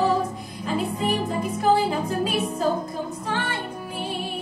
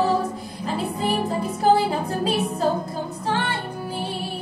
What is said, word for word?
And it seems like he's calling out to me, so come find me.